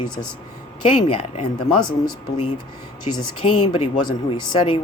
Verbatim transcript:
Jesus came yet. And the Muslims believe Jesus came, but he wasn't who he said he